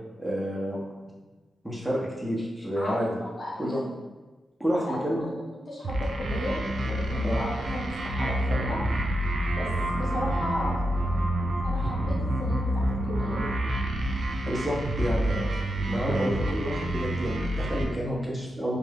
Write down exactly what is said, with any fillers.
آآ مش فارقة كتير عادي، عارف كل و يعني كل واحد في أنا مكانه. ما كنتش حابة الكلية دي، وكنت آه. أنا مستحالة أدخلها، بس بصراحة أنا حبيت السنين بتاعة الكلية دي. بالضبط، يعني ما أنا باقول لِك كل واحد بجد يعني دخل مكانه ما كانش في الأول